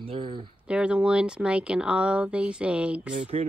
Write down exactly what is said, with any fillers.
They're, they're the ones making all these eggs. They appear to